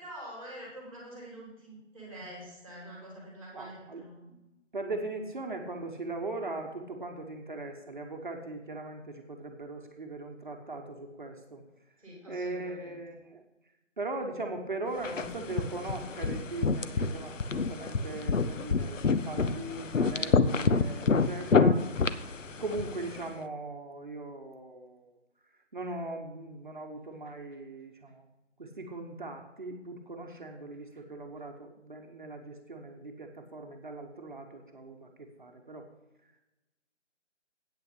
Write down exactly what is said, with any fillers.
Però magari è proprio una cosa che non ti interessa, è una cosa per la quale ah, tu non... Per definizione, quando si lavora, tutto quanto ti interessa. Gli avvocati chiaramente ci potrebbero scrivere un trattato su questo. Sì, eh, però, diciamo, per ora non so che io conosca dei business che sono assolutamente fatti, eccetera. Comunque, diciamo, io non ho, non ho avuto mai, diciamo, questi contatti, pur conoscendoli, visto che ho lavorato ben nella gestione di piattaforme dall'altro lato, ci ho avuto a che fare, però